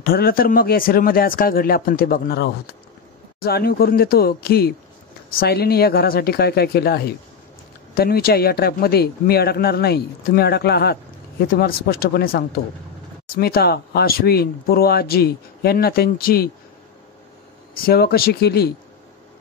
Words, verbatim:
ठरलं तर मग या सिरियलमध्ये आज काय घडले आपण ते बघणार आहोत. जाणीव करून देतो की सायलीने या घरासाठी काय काय केलं आहे. तन्वीच्या या ट्रॅपमध्ये मी अडकणार नाही, तुम्ही अडकला आहात हे तुम्हाला स्पष्टपणे सांगतो. स्मिता, अश्विन, पूर्वा आजी यांना त्यांची सेवा कशी केली